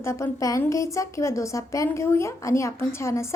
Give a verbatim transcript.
आता आपण पॅन घ्यायचा किंवा डोसा पॅन घेऊया आणि आपण छान असं